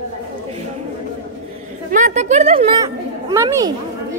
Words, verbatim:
Ma, ¿te acuerdas, ma? Mami?